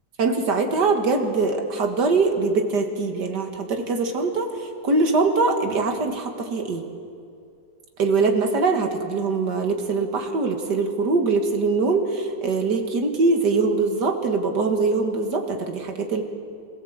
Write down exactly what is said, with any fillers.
فأنتِ ساعتها بجد حضّري ب بالترتيب، يعني لو هتحضّري كذا شنطة، كل شنطة ابقي عارفة أنتِ حاطة فيها إيه. الولاد مثلًا هتاخدي لهم لبس للبحر، ولبس للخروج، ولبس للنوم، آآ ليكِ أنتِ زيّهم بالضبط، لباباهم زيّهم بالضبط، هتاخدي حاجات ال